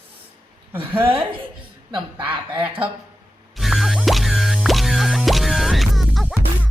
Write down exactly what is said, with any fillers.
เฮ้ยน้ำตาแตกครับ